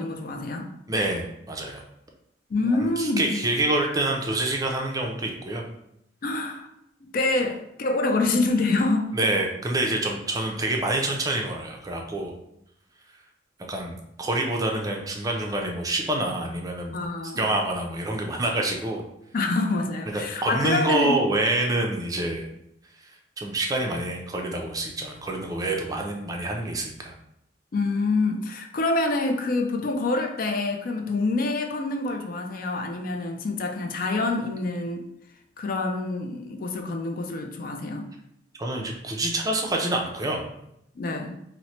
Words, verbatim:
거 좋아하세요? 네, 맞아요. 한 길, 음. 길게 걸을 때는 한 두세 시간 하는 경우도 있고요. 꽤, 꽤 오래 걸으시는데요. 네, 근데 이제 좀 저는 되게 많이 천천히 걸어요. 그래갖고 약간 거리보다는 그냥 중간중간에 뭐 쉬거나 아니면은 뭐 아, 구경하거나 뭐 이런 게 많아가지고 맞아요. 그러니까 아, 걷는 거 그러면, 외에는 이제 좀 시간이 많이 걸리다 볼 수 있죠. 걸리는 거 외에도 많이 많이 하는 게 있으니까. 음, 그러면은 그 보통 걸을 때, 그러면 동네에 걷는 걸 좋아하세요? 아니면은 진짜 그냥 자연 있는 그런 곳을 걷는 곳을 좋아하세요? 저는 이제 굳이 찾아서 가지는 않고요. 네.